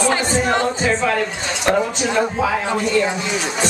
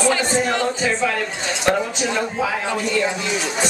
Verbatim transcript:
I want to say hello to everybody, but I want you to know why I'm here.